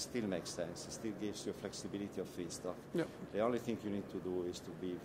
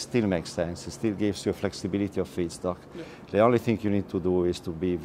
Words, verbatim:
Still makes sense. It still gives you flexibility of feedstock. Yep. The only thing you need to do is to be